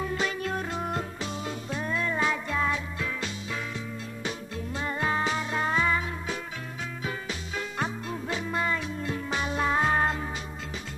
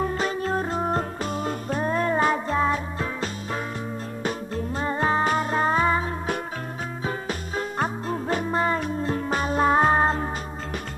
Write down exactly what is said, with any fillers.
menyuruhku belajar di melarang aku bermain malam.